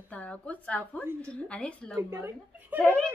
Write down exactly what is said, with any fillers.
ታቆ ጻፉት እኔ ስለማውራ